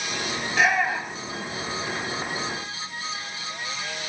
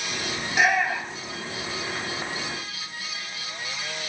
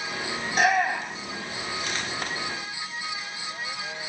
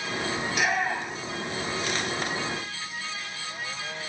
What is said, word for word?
(no speech)